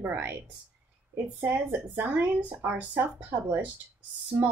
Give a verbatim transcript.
writes, it says Zines are self-published, small